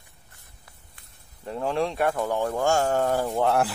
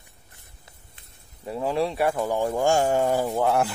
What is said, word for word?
Đừng nói nướng cá thò lòi quá qua.